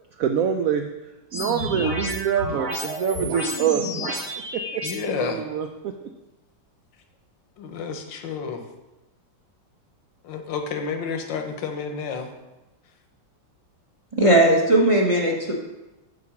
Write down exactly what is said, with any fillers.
Because normally, normally we never, it's never just us. Yeah. That's true. Okay, maybe they're starting to come in now. Yeah, it's too many minutes. Too.